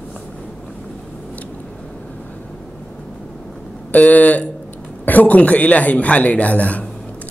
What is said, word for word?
حكمك إلهي محل إلى هذا